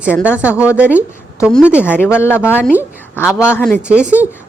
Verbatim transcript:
చంద్ర సహోదరి తొమ్మిది హరివల్లభాన్ని ఆవాహన చేసి